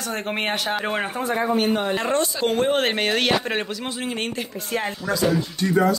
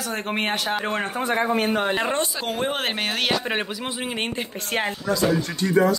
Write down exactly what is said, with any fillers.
de comida ya. Pero bueno, estamos acá comiendo el arroz con huevo del mediodía, pero le pusimos un ingrediente especial. Unas salchichitas